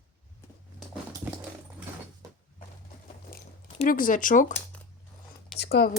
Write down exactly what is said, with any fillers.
Рюкзачок. Цікавий